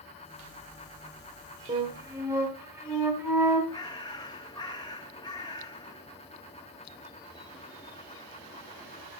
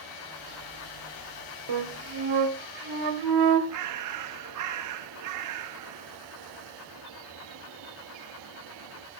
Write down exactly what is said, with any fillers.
(no speech)